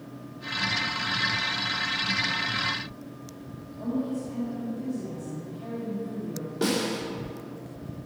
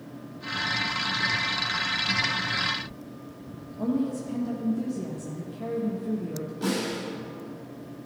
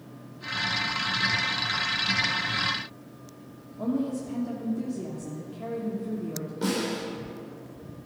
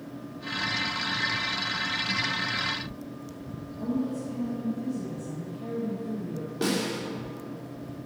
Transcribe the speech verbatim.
Only his pent-up enthusiasm carried him through the earth.